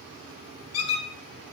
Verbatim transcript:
(no speech)